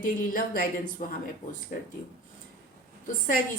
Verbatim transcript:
Daily love guidance वहाँ मैं post करती हूँ। तो सर